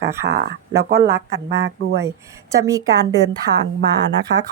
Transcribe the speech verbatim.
อะค่ะแล้วก็รักกันมากด้วยจะมีการเดินทางมานะคะ